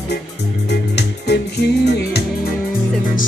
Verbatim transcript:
เป็นขี้